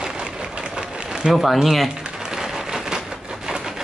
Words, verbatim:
没有反应哎。